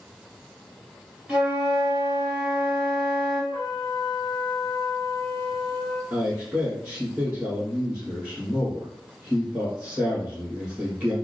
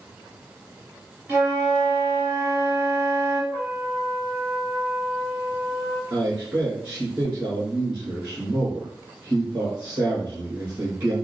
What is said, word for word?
I expect she thinks I'll amuse her some more. He thought savagely as they get